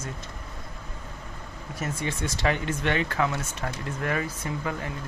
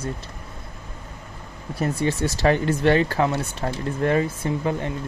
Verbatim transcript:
it. You can see its style. It is very common style. It is very simple and